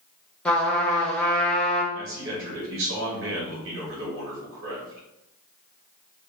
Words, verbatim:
As he entered it, he saw a man looking over the wonderful craft.